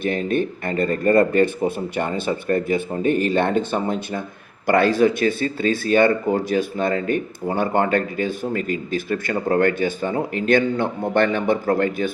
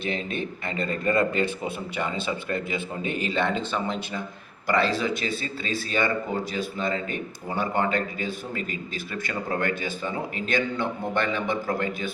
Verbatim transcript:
చేయండి and regular updates కోసం channel subscribe చేసుకోండి. ఈ ల్యాండ్కి సంబంధించిన ప్రైస్ వచ్చేసి త్రీ సిఆర్ కోట్ చేస్తున్నారండి. ఓనర్ కాంటాక్ట్ డీటెయిల్స్ మీకు డిస్క్రిప్షన్లో ప్రొవైడ్ చేస్తాను. ఇండియన్ మొబైల్ నెంబర్ ప్రొవైడ్ చేస్తాను.